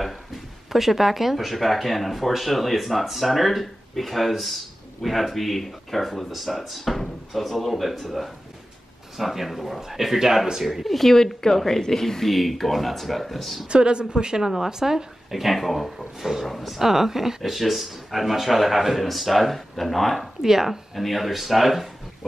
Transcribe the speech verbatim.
Push it back in? Push it back in. Unfortunately, it's not centered because we had to be careful of the studs. So it's a little bit to the, it's not the end of the world. If your dad was here, he'd, he would go no, crazy. He'd, he'd be going nuts about this. So it doesn't push in on the left side? It can't go further on this side. Oh, okay. It's just, I'd much rather have it in a stud than not. Yeah. And the other stud